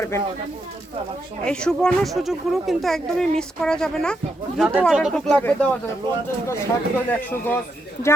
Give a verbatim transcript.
এই সুবর্ণ সুযোগগুলো কিন্তু একদমই মিস করা যাবে না। দ্রুত অর্ডার করতে হবে।